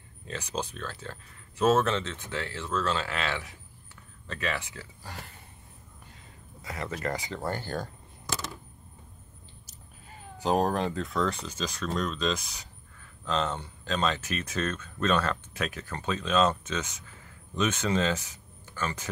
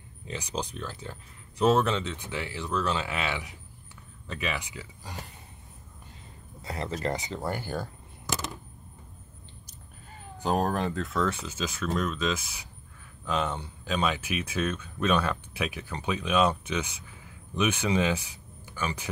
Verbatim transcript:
Yeah, it's supposed to be right there. So what we're going to do today is we're going to add a gasket. I have the gasket right here. So what we're going to do first is just remove this um, M I T tube. We don't have to take it completely off. Just loosen this until